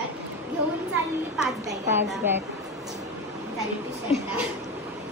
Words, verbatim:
घेऊन चालली पाच बॅग पाच बॅग चालली ट्युशनला.